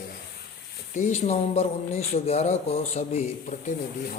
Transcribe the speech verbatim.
तीस नवंबर उन्नीस सौ ग्यारह को सभी प्रतिनिधि